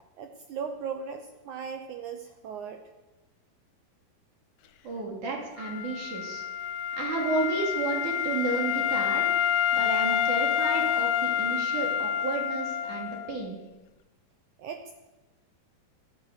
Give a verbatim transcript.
It's slow progress. My fingers hurt. Oh, that's ambitious. I have always wanted to learn guitar, but I am terrified of the initial awkwardness and the pain. It's